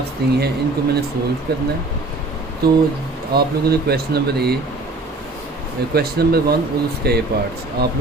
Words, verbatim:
नहीं है, इनको मैंने सोल्व करना है। तो आप लोगों ने question number A question number one और उसका ए पार्ट्स आप